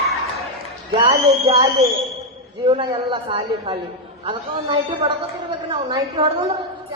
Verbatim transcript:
ಜಾಲಿ ಜಾಲಿ ಜೀವನ ಎಲ್ಲ ಖಾಲಿ ಖಾಲಿ. ಅದಕ್ಕ ನೈಟಿ ಬಡ್ಕೋತಿರ್ಬೇಕು ನಾವು, ನೈಟಿ ಹೊಡೆದ್ರೆ